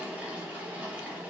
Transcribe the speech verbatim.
(no speech)